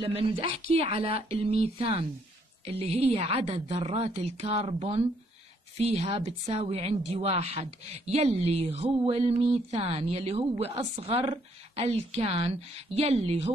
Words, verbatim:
لما بدي أحكي على الميثان اللي هي عدد ذرات الكربون فيها بتساوي عندي واحد، يلي هو الميثان يلي هو أصغر الكان يلي هو